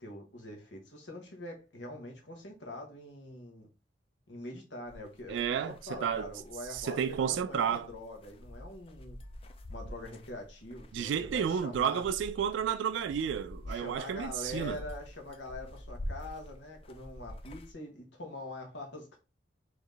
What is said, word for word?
ter os efeitos se você não estiver realmente concentrado em, em meditar, né? O que, é, você tá, você tem que concentrar. É uma droga, não é um, uma droga recreativa. De jeito nenhum, chamar, droga você encontra na drogaria. Aí eu acho que é medicina. Galera, chama a galera pra sua casa, né? Comer uma pizza e, e tomar um ayahuasca.